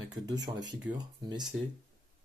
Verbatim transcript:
On n'a que deux sur la figure, mais c'est